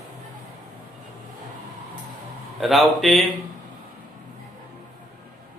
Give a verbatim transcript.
Rawte,